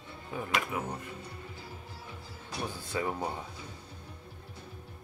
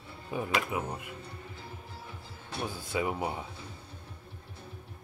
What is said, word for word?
Oh, leck mir am Arsch. Ich muss jetzt selber machen.